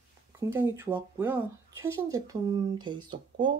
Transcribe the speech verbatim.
굉장히 좋았고요. 최신 제품 돼 있었고